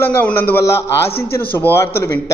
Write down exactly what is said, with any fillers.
ఉన్నందువల్ల ఆశించిన శుభవార్తలు వింటారు.